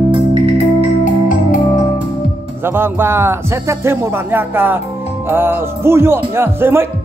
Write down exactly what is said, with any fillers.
Dạ vâng, và sẽ tiếp thêm một bản nhạc uh, vui nhộn nhá, remix.